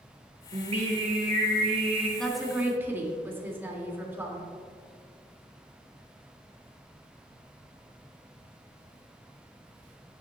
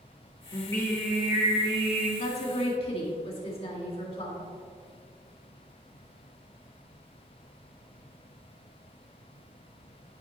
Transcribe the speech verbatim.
Mary. That's a great pity, was his naive reply.